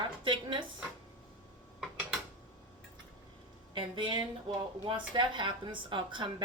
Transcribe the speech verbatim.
thickness. And then, well, once that happens, I'll come back.